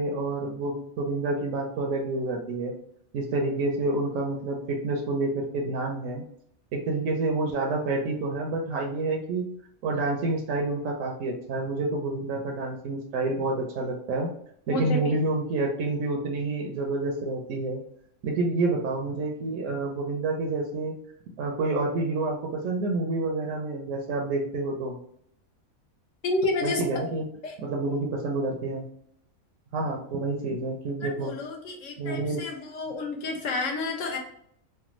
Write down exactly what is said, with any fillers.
और वो गोविंदा की बात तो अलग ही हो जाती है। जिस तरीके से उनका मतलब फ़िटनेस को लेकर के ध्यान है, एक तरीके से वो ज़्यादा फैटी तो है, बट हाँ, ये है कि और डांसिंग स्टाइल उनका काफ़ी अच्छा है। मुझे तो गोविंदा का डांसिंग स्टाइल बहुत अच्छा लगता है, लेकिन मुझे भी। मूवी में उनकी एक्टिंग भी उतनी ही ज़बरदस्त रहती है। लेकिन ये बताओ मुझे कि अ, गोविंदा के जैसे अ, कोई और भी हीरो आपको पसंद है मूवी वगैरह में? जैसे आप देखते हो तो इनकी वजह वही से है ना कि मतलब लोगों की पसंद हो जाती है। हाँ, हाँ, तो वही चीज़ है कि पर देखो बोलो कि एक टाइप मूवी से वो उनके फैन है तो